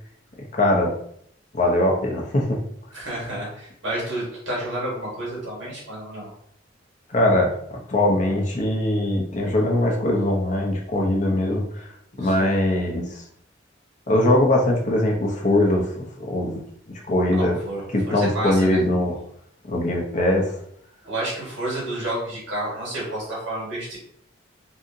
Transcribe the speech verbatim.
E, cara, valeu a pena. Mas tu, tu tá jogando alguma coisa atualmente, mano, ou não? Cara, atualmente tenho jogando mais coisas online, de corrida mesmo, Sim. mas eu jogo bastante, por exemplo, os Forza, os, os de Ah, o corrida For- que Forza estão é massa, disponíveis né? no, no Game Pass. Eu acho que o Forza dos jogos de carro, não sei, eu posso estar falando besteira,